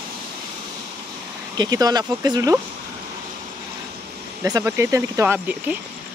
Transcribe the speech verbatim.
Okay, kita nak fokus dulu. Dah sampai kereta nanti kita update, okay?